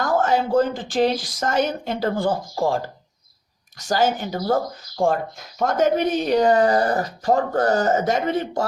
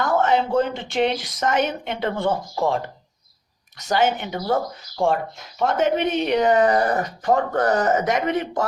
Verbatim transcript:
Now I am going to change sine in terms of cot. Sine in terms of cot. For that very uh, for uh, that very